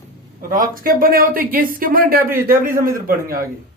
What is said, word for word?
Rocks के बने होते, गैसेस के बने, डेब्रिस डेब्रिस हम इधर पढ़ेंगे आगे।